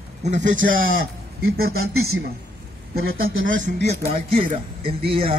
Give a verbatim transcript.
Una fecha importantísima, por lo tanto no es un día cualquiera, el día